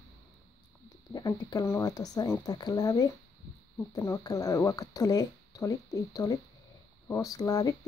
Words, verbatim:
gacanti kalena waa tasaa inta ka laabay intana waa ka waa ka tolay tolid iyo tolid hoos laabid